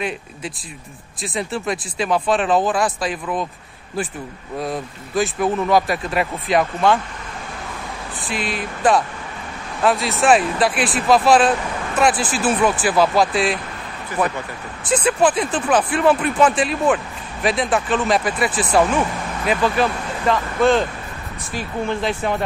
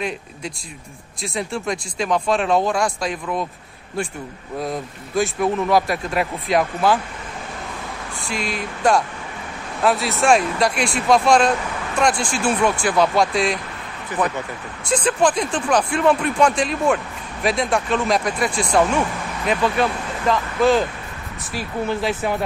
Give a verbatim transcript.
Deci ce se întâmplă, ce suntem afară la ora asta, e vreo, nu știu, doisprezece unu noaptea, cât dracu fi acum. Și da, am zis, hai, dacă ieși pe afară, tragem și de un vlog ceva, poate... Ce poate, se poate întâmpla? Ce se poate întâmpla? Filmăm prin Pantelibon, vedem dacă lumea petrece sau nu, ne băgăm, da, bă, știi cum îți dai seama de